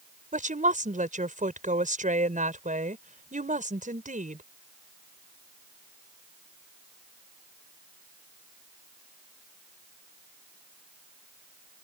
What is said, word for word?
But you mustn't let your foot go astray in that way. You mustn't indeed.